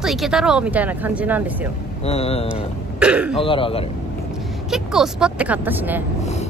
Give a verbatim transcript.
といけたろうみたいな感じなんですよ。うんうんうん。わかるわかる。結構スパって買ったしね。